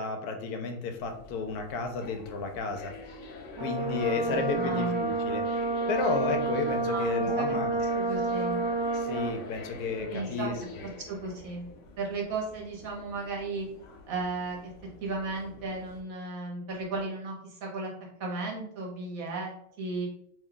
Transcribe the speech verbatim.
ha praticamente fatto una casa dentro la casa, quindi eh, sarebbe più difficile. Però ecco, io penso che No, mamma, capisco così. sì, penso che Sì, sa che capisca. faccio così. Per le cose diciamo magari, ehm, che effettivamente non per le quali non ho chissà quale attaccamento, biglietti